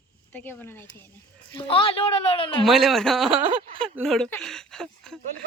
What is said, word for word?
त के बनाइथे हैन अ लोडो लोडो मैले भन लोडो